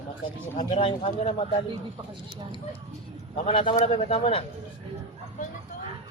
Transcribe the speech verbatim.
Madali yung camera, yung camera madali. Hindi pa kasi siya. Tama na, tama na, bebe, tama na.